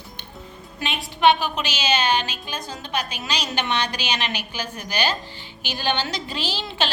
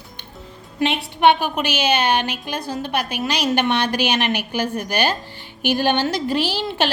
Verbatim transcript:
Next பார்க்கக்கூடிய necklace வந்து பார்த்திங்கன்னா இந்த மாதிரியான நெக்லஸ் இது. இதில் வந்து க்ரீன் கலர்